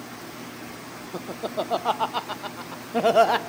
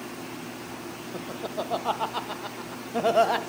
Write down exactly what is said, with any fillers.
Ha ha ha ha ha ha!